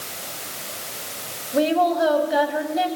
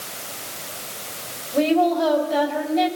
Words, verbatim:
We will hope that her next